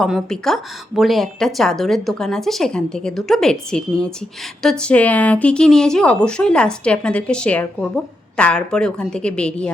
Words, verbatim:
সমপিকা বলে একটা চাদরের দোকান আছে, সেখান থেকে দুটো বেডশিট নিয়েছি। তো কী কী নিয়েছি অবশ্যই লাস্টে আপনাদেরকে শেয়ার করব। তারপরে ওখান থেকে বেরিয়ে